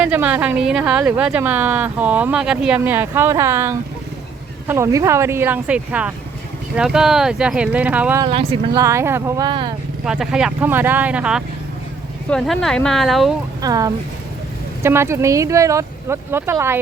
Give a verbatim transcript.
จะมาทางนี้นะคะหรือว่าจะมาหอมมากระเทียมเนี่ยเข้าทางถนนวิภาวดีรังสิตค่ะแล้วก็จะเห็นเลยนะคะว่ารังสิตมันร้ายค่ะเพราะว่ากว่าจะขยับเข้ามาได้นะคะส่วนท่านไหนมาแล้วจะมาจุดนี้ด้วยรถรถรถตะไล